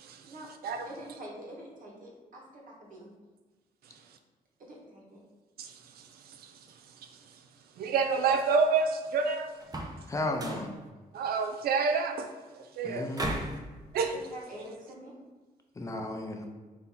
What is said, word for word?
No, it didn't take it. It didn't take it. I still got the bean. It didn't take it. You got no leftovers, Jonah? Hell no. Uh-oh, tear it up. Tear it up. No, I ain't.